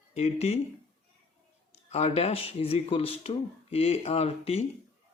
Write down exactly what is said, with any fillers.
A T R dash is equals to A R T